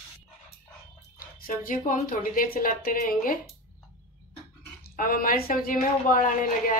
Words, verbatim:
सब्जी को हम थोड़ी देर चलाते रहेंगे। अब हमारी सब्जी में उबाल आने लगा